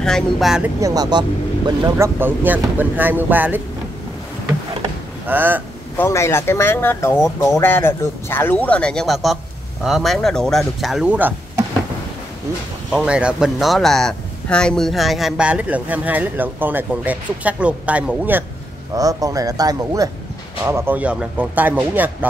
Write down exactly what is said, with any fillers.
hai mươi ba lít nha bà con. Bình nó rất bự nha, bình hai mươi ba lít. À, con này là cái máng nó độ độ ra được, được xả lúa rồi nè nha bà con. À, máng nó độ ra được xả lúa rồi. Ừ. Con này là bình nó là hai mươi hai, hai mươi ba lít lận, hai mươi hai lít lận. Con này còn đẹp xuất sắc luôn, tai mũ nha. Đó, con này là tai mũ nè. Đó bà con dòm nè, còn tai mũ nha. Đó.